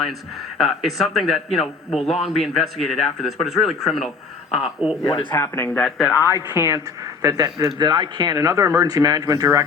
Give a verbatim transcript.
Uh, it's something that, you know, will long be investigated after this, but it's really criminal uh, what yeah. is happening that, that I can't, that, that, that I can't, and other emergency management directors